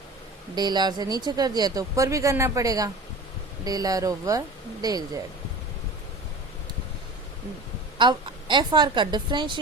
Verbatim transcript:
Del are से नीचे कर दिया तो ऊपर भी करना पड़ेगा, del are over del Z. अब एफ आर का डिफरेंशियल